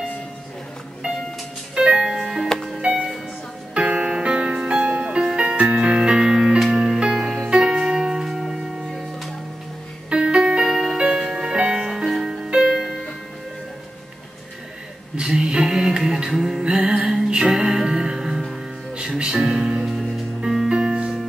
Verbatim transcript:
这一个突然觉得好熟悉